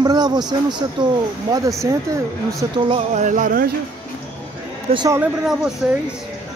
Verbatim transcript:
Lembrando a você no setor Moda Center, no setor laranja. Pessoal, lembrando a vocês